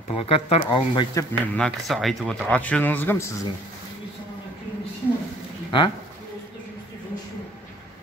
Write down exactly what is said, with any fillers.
Плакаттар алынбайды деп, мен мына кісі айтып отыр. Аты жөніңіз кім сіздің? А?